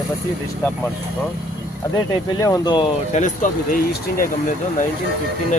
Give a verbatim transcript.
ಬಸ್ಸಿಗೆ ಡಿಸ್ಟಾಪ್ ಮಾಡಿಸ್ತು. ಅದೇ ಟೈಪಲ್ಲಿ ಒಂದು ಟೆಲಿಸ್ಕೋಪ್ ಇದೆ, ಈಸ್ಟ್ ಇಂಡಿಯಾ ಕಂಪ್ನಿದು, ನೈನ್ಟೀನ್ ಫಿಫ್ಟೀನ್